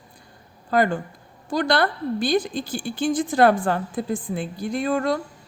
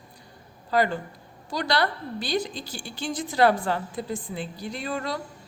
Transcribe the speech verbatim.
Pardon. Burada bir iki ikinci trabzan tepesine giriyorum.